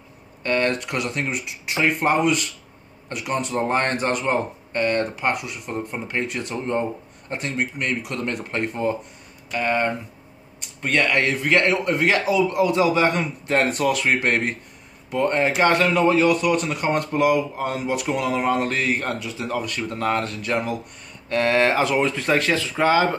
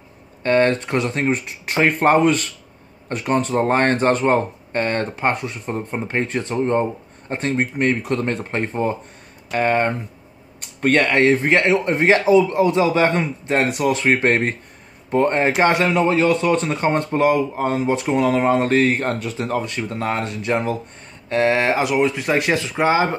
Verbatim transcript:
because uh, I think it was Trey Flowers has gone to the Lions as well. Uh, the pass rusher for the from the Patriots. So well, I think we maybe could have made the play for. Um, but yeah, if we get if we get Odell Beckham, then it's all sweet, baby. But uh, guys, let me know what your thoughts in the comments below on what's going on around the league and just in, obviously with the Niners in general. Uh, as always, please like, share, subscribe.